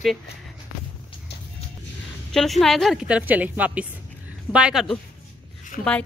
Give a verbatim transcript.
पे। चलो शनाया घर की तरफ चले वापस। बाय कर दो, बाय।